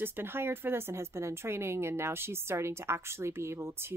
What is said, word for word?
just been hired for this and has been in training, and now she's starting to actually be able to